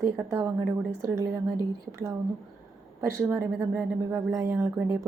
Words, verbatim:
സ്ത്രീ കർത്താവ് അങ്ങയുടെ കൂടെ സ്ത്രീകളിൽ അങ്ങ് അനുഗ്രഹിക്കപ്പെടാവുന്നു. പരിശുദ്ധ മറിയമേ തമ്പുരാന്റെ അമ്മേ, പാപികളായ ഞങ്ങൾക്ക് വേണ്ടി